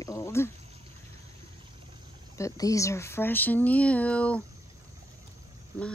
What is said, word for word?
old. But these are fresh and new.